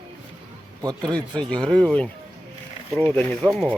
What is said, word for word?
По тридцять гривень продані. Замок.